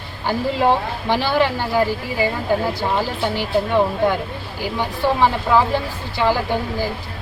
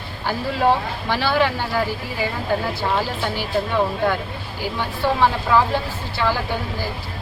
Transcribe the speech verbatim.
అందులో మనోహర్ అన్న గారికి రేవంత్ అన్న చాలా సన్నిహితంగా ఉంటారు. సో మన ప్రాబ్లమ్స్ చాలా తొందర